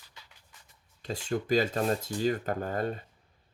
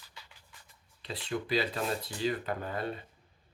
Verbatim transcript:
Cassiope alternative, pas mal.